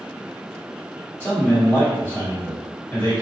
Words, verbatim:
Some men like the sound, and they